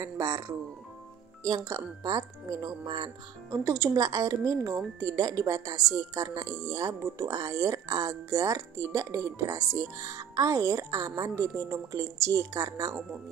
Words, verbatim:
baru. Yang keempat, minuman. Untuk jumlah air minum tidak dibatasi karena ia butuh air agar tidak dehidrasi. Air aman diminum kelinci karena umumnya